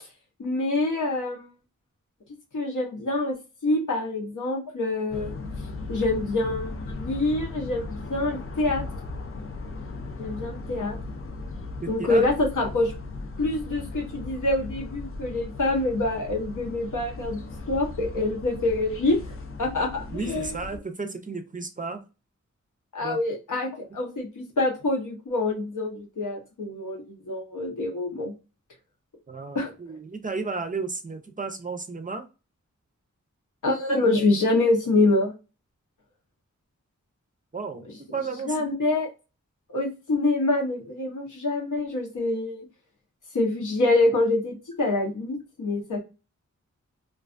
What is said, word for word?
Mais, heu, qu'est-ce que j'aime bien aussi? Par exemple, heu, j'aime bien lire, j'aime bien le théâtre. J'aime bien le théâtre. Le Donc, heu, théâtre? là, ça se rapproche plus de ce que tu disais au début, que les femmes, et bah, elles aimaient pas faire du sport et elles préféraient lire. Oui, c'est ça, elles préfèrent ce qui n'épuise pas. Ah Donc oui, ah q on s'épuise pas trop du coup en lisant du théâtre ou en lisant, heu, des romans. voilà, il t'arrive à aller au ciné tu pars souvent au cinéma? Ah non, je vais jamais au cinéma. Waouh! Tu J pars jamais au ciné jamais au cinéma, mais vraiment jamais, je sais c'est j'y allais quand j'étais petite à la limite, mais ça